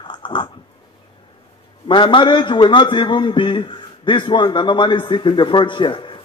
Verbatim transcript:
My marriage will not even be this one that normally sit in the front chair.